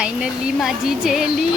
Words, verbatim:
Finally माझी jelly.